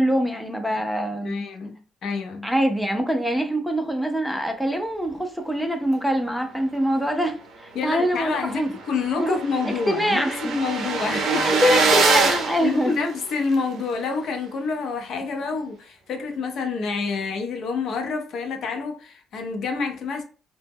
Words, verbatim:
لهم يعني ما ب... تمام، ايوه. عادي يعني، ممكن يعني احنا ممكن ناخد مثلا اكلمهم ونخش كلنا في المكالمة، عارفة انت الموضوع ده. يلا تعالى تعالوا نروح عايزين كلكم في موضوع اجتماع. نفس الموضوع. ايوه نفس الموضوع لو كان كله حاجة بقى، وفكرة مثلا ع- عيد الأم قرب، فيلا تعالوا هنجمع اجتماع